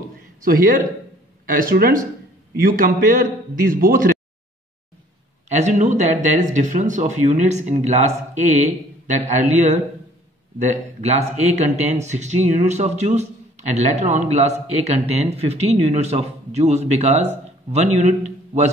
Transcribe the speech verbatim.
So here uh, students, you compare these both. As you know that there is difference of units in glass A, that earlier the glass A contains sixteen units of juice and later on glass A contained fifteen units of juice because one unit was